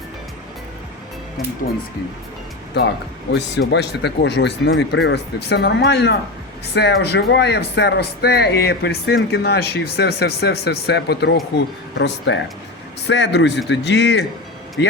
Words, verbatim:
Кантонський. Так, ось все, бачите, також ось нові прирости. Все нормально, все оживає, все росте, і апельсинки наші, і все-все-все-все-все потроху росте. Все, друзі, тоді я